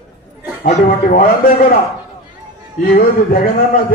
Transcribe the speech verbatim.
అటువంటి వాళ్ళందరూ కూడా ఈ రోజు జగనన్న